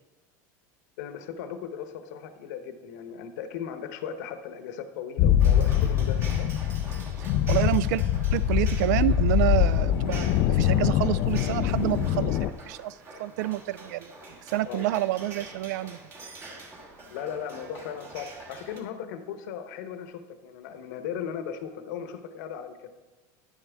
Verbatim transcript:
آه، بس انتوا عندكم دراسة بصراحة تقيلة جدا، يعني انت اكيد ما عندكش وقت حتى الاجازات طويلة وبتاع، الوقت كله مذاكرة صح؟ والله انا مشكله كليتي كمان ان انا بتبقى مفيش اجازه خالص طول السنه لحد ما بتخلص، يعني مفيش اصلا ترم وترم، يعني السنه كلها اه على بعضها زي الثانويه عامه. لا لا لا، الموضوع فعلا صعب. عشان كده النهارده كان فرصة حلوة ان انا شفتك، يعني انا من النادر ان انا بشوفك، اول ما اشوفك قاعد على الكتاب.